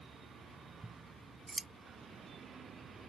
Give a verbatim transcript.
(no speech)